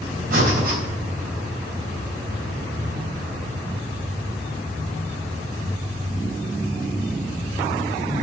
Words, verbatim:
(no speech)